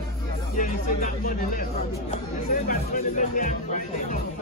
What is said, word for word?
Yeah, you see that money left. You see about twenty million.